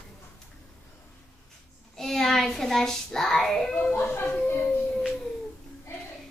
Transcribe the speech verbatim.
Ee, arkadaşlar